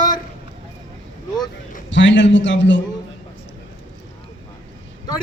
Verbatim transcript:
final મુકાબલો